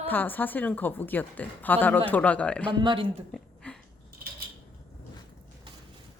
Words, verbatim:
다 사실은 거북이였대. 바다로 만말, 돌아가래. 만말인 듯.